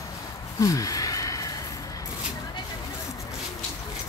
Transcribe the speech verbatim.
Hmm.